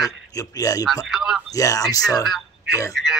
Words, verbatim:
You, yeah, you, yeah, I'm sorry. Yeah.